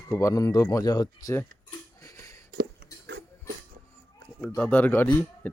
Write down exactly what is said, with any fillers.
খুব আনন্দ মজা হচ্ছে। দাদার গাড়ি।